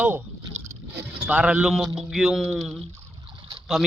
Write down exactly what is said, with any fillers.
para lumubog yung